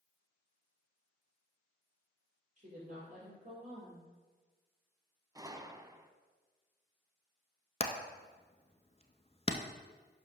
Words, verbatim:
She did not let it go on.